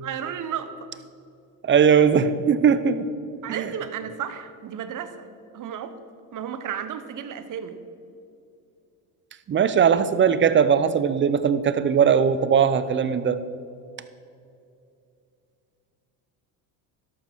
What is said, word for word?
غيروا لي النقطة. ايوه بالظبط. بعدين دي انا صح دي مدرسة، هم عقد، ما هم كان عندهم سجل اسامي. ماشي، على حسب بقى اللي كتب، على حسب اللي مثلا كتب الورقه وطبعها كلام من ده.